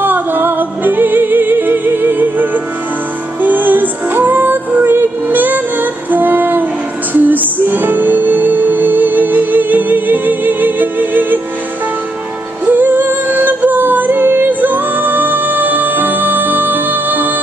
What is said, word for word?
God of me is every minute there to see.